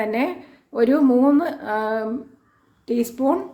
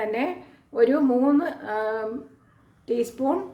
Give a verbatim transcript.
തന്നെ ഒരു മൂന്ന് ടീസ്പൂൺ